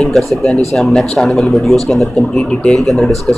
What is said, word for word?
कर सकते हैं, जिसे हम नेक्स्ट आने वाली वीडियोस के अंदर कंप्लीट डिटेल के अंदर डिस्कस